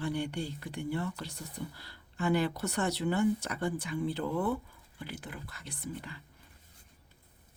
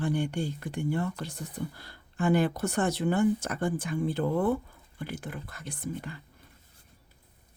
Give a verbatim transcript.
안에 돼 있거든요. 그래서 안에 코사주는 작은 장미로 올리도록 하겠습니다.